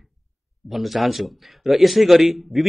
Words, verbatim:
भन्न चाहन्छु। र यसै गरी विभिन्न